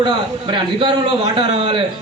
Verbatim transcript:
కూడా మరి అధికారంలో వాటా రావాలి.